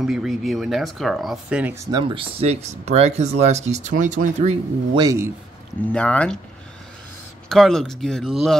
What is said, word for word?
Be reviewing NASCAR Authentics number six, Brad Keselowski's twenty twenty-three Wave nine. Car looks good. Love